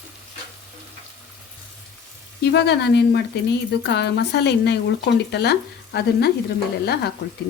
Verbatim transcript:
ಇವಾಗ ನಾನೇನು ಮಾಡ್ತೀನಿ, ಇದು ಕಾ ಮಸಾಲೆ ಇನ್ನೂ ಉಳ್ಕೊಂಡಿತ್ತಲ್ಲ ಅದನ್ನು ಇದ್ರ ಮೇಲೆಲ್ಲ ಹಾಕ್ಕೊಳ್ತೀನಿ.